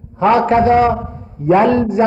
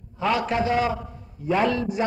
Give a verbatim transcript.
هكذا يلزم